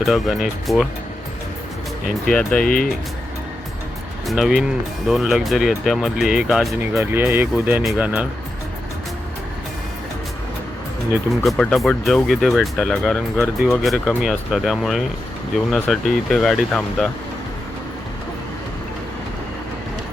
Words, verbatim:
गणेश पोळ यांची आता ही नवीन दोन लक्झरी आहेत, त्यामधली एक आज निघाली आहे, एक उद्या निघणार. म्हणजे तुमका पटापट जेव किती भेटताला, कारण गर्दी वगैरे कमी असता, त्यामुळे जेवणासाठी इथे गाडी थांबता.